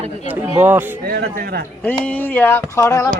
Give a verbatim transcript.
বস এই এক খড়ালা